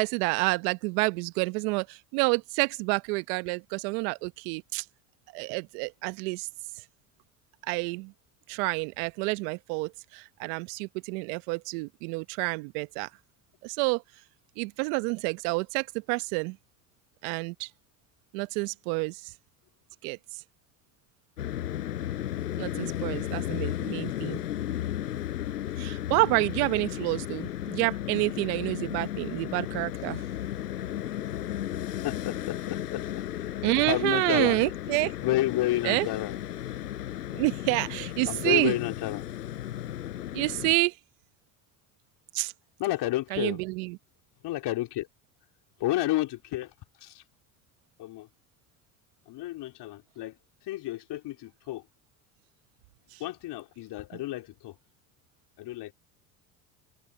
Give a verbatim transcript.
I see that uh, like the vibe is good. The person will- me, I would text back regardless because I know that okay, at, at least I trying. I acknowledge my faults and I'm still putting in effort to you know try and be better. So if the person doesn't text, I would text the person and nothing spoils. Gets nothing spoils. That's the main, main thing. But how about you? Do you have any flaws though? Do you have anything that you know is a bad thing, the bad character? I've nonchalant. Mm-hmm. Okay. Very, very Eh? nonchalant. Yeah. You I'm very, very see, nonchalant. you see. Not like I don't Can you care. believe? Not like I don't care. But when I don't want to care, um, I'm very nonchalant. Like things you expect me to talk. One thing I- is that I don't like to talk. I don't like.